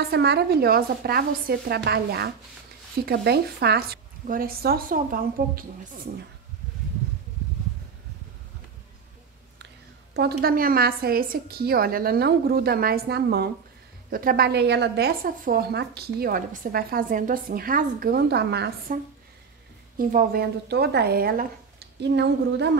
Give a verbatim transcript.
Massa maravilhosa pra você trabalhar, fica bem fácil. Agora é só sovar um pouquinho assim, ó. O ponto da minha massa é esse aqui, olha, ela não gruda mais na mão. Eu trabalhei ela dessa forma aqui, olha, você vai fazendo assim, rasgando a massa, envolvendo toda ela e não gruda mais.